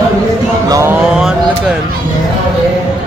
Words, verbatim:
ร้อนเหลือเกิน